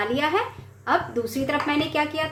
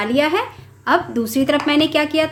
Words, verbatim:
लिया है। अब दूसरी तरफ मैंने क्या किया